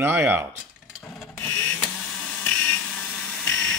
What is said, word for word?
eye out.